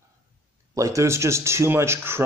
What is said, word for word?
Like, there's just too much crime.